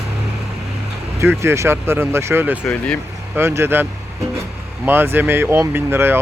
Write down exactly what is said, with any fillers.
Türkiye şartlarında şöyle söyleyeyim. Önceden malzemeyi on bin liraya